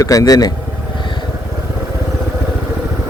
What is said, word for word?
ਕਹਿੰਦੇ ਨੇ।